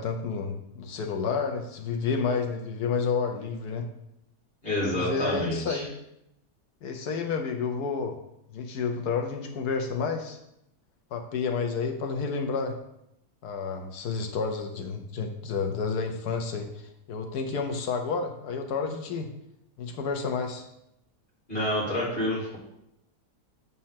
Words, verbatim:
tanto no celular, né? Se viver mais, né? Viver mais ao ar livre, né? Mas é isso Exatamente. aí. É isso aí, meu amigo. Eu vou. A gente, outra hora a gente conversa mais, papeia mais aí para relembrar ah, essas histórias de, de- da, da da infância aí. Eu tenho que ir almoçar agora, aí outra hora a gente, a gente conversa mais. Não, tranquilo.